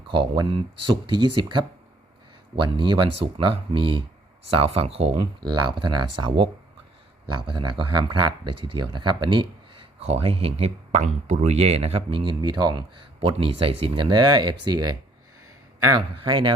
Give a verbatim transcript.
ของวันศุกร์ที่ยี่สิบครับวันนี้วันศุกร์เนาะมีสาวฝั่งโขงลาวพัฒนาสาวกลาวพัฒนาก็ห้ามพลาดเลยทีเดียวนะครับอันนี้ขอให้เฮงให้ปังปุรุเย่นะครับมีเงินมีทองปลดหนี้ใส่สินกันเด้อ เอฟ ซี เอ้ยอ้าวให้แนว